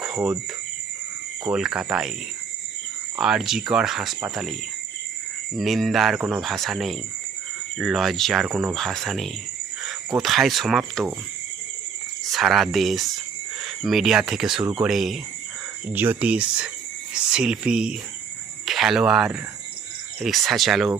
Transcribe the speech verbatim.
খোদ কলকাতায় আরজিকর হাসপাতালে নিন্দার কোনো ভাষা নেই, লজ্জার কোনো ভাষা নেই। কোথায় সমাপ্ত সারা দেশ, মিডিয়া থেকে শুরু করে জ্যোতিষ, শিল্পী, খেলোয়াড়, রিক্সা চালক,